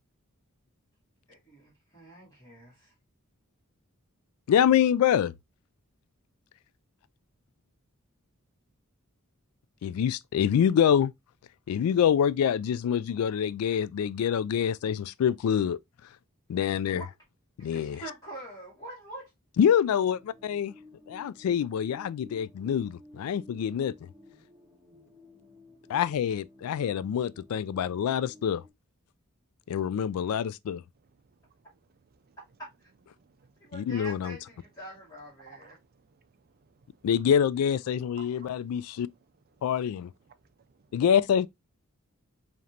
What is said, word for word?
I guess. Yeah, I mean, bro. If you if you go if you go work out just as much you go to that gas that ghetto gas station strip club down there, then strip club. What what? You know what, man? I'll tell you, boy, y'all get the acting noodle. I ain't forget nothing. I had I had a month to think about a lot of stuff and remember a lot of stuff. You know what I'm talking about, man. The ghetto gas station where everybody be shooting, partying. The gas station.